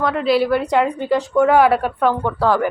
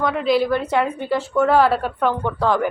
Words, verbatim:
আমার delivery charge বিকাশ করে আর confirm করতে হবে।